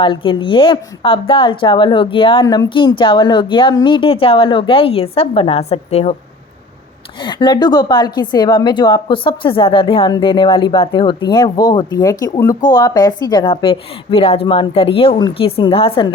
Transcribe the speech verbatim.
दाल के लिए। अब दाल चावल हो गया, नमकीन चावल हो गया, मीठे चावल हो गए, ये सब बना सकते हो। लड्डू गोपाल की सेवा में जो आपको सबसे ज़्यादा ध्यान देने वाली बातें होती हैं वो होती है कि उनको आप ऐसी जगह पे विराजमान करिए, उनकी सिंहासन